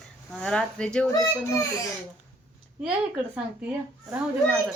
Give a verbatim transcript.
रात्री जेवली पण नव्हती घरी. या इकडं सांगते, या राहू दे माझं